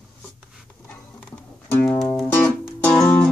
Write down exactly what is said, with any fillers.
(no speech)